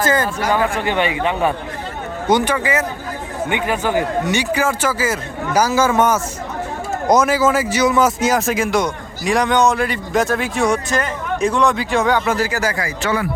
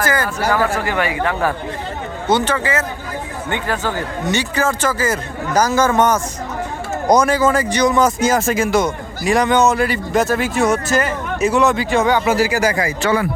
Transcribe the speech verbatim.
আমার চোখে ভাই ডাঙ্গার। কোন চকের? নিকরার চকের। নিকরার চকের ডাঙ্গার মাছ, অনেক অনেক জিওল মাছ নিয়ে আসে, কিন্তু নিলামে অলরেডি বেচা বিক্রি হচ্ছে, এগুলো বিক্রি হবে, আপনাদেরকে দেখাই, চলেন।